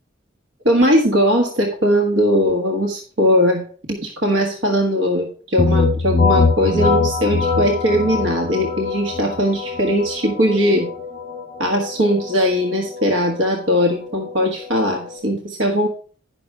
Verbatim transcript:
O que eu mais gosto é quando, vamos supor, a gente começa falando de uma, de alguma coisa e eu não sei onde que vai terminar. De repente a gente está falando de diferentes tipos de assuntos aí inesperados. Adoro, então pode falar, sinta-se à vontade.